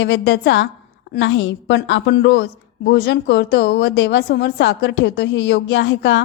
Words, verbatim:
नैवेद्याचा नाही, पण आपण रोज भोजन करतो व देवासमोर साखर ठेवतो, हे योग्य आहे का?